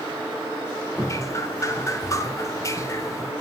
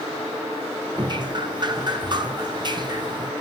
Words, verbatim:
(no speech)